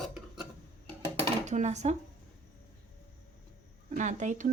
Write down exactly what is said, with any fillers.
इथून असं आणि आता इथून